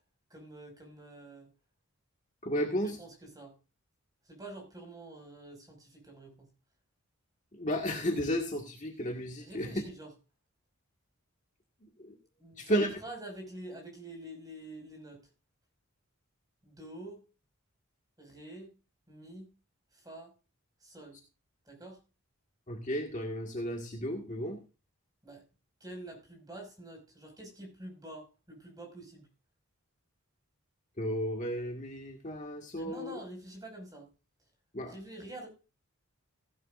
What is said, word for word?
comme, euh, comme, euh, Comme comme réponse? réponse que ça. C'est pas genre purement euh, scientifique comme réponse. Bah, déjà, c'est scientifique, la musique. Réfléchis, genre. Tu fais Fais une répéter. phrase avec les, avec les, les, les, les notes. Do, ré, mi, fa, sol. D'accord? Ok, t'aurais un soda acido, mais bon. Bah, quelle est la plus basse note? Genre, qu'est-ce qui est plus bas? Le plus bas possible. Do, ré, mi, fa, Non, non, sol. réfléchis pas comme ça. Bah, Réfléchis, regarde,